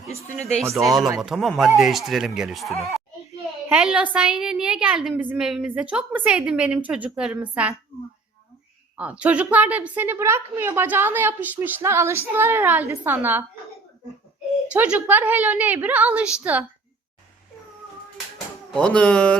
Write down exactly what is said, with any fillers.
Üstünü değiştirelim. Hadi ağlama hadi. Tamam hadi değiştirelim gel üstünü. Hello, sen yine niye geldin bizim evimize? Çok mu sevdin benim çocuklarımı sen? Çocuklar da seni bırakmıyor. Bacağına yapışmışlar. Alıştılar herhalde sana. Çocuklar Hello Neighbor'a alıştı. Onur.